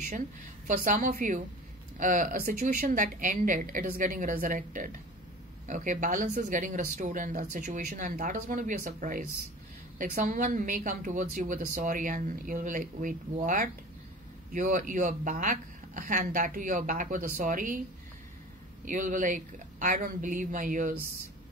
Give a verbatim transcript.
For some of you, uh, a situation that ended, it is getting resurrected. Okay, balance is getting restored in that situation, and that is going to be a surprise. Like someone may come towards you with a sorry, and you'll be like, wait, what? You're you're back, and that too you're back with a sorry. You'll be like, I don't believe my ears.